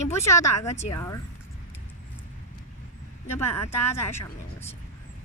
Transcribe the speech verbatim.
你不需要打个结儿，你就把它搭在上面就行。